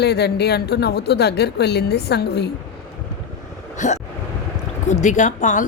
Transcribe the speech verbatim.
లేదండి అంటూ నవ్వుతూ దగ్గరకు వెళ్ళింది సంఘవి. కొద్దిగా పాలు